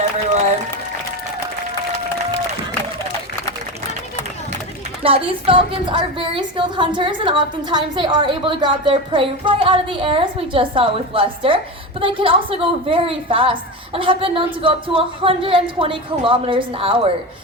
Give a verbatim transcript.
Everyone. Now these falcons are very skilled hunters, and oftentimes they are able to grab their prey right out of the air, as we just saw with Lester, but they can also go very fast and have been known to go up to one hundred twenty kilometers an hour.